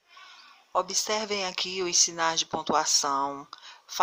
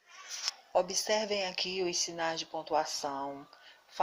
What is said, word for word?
Observem aqui os sinais de pontuação.